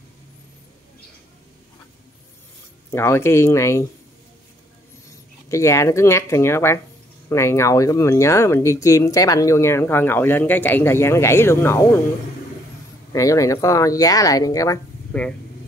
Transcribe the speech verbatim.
Rồi cái yên này cái da nó cứ ngắt rồi nha các bạn. Cái này ngồi mình nhớ mình đi chim trái banh vô nha, không thôi ngồi lên cái chạy thời gian nó gãy luôn, nổ luôn. Nè chỗ này nó có giá lại nè các bác nè.